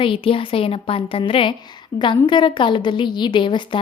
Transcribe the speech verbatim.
ಇತಿಹಾಸ ಏನಪ್ಪ ಅಂತಂದರೆ ಗಂಗರ ಕಾಲದಲ್ಲಿ ಈ ದೇವಸ್ಥಾನ